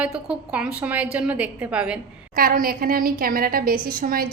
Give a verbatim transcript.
হয়তো খুব কম সময়ের জন্য দেখতে পাবেন, কারণ এখানে আমি ক্যামেরাটা বেশি সময়ের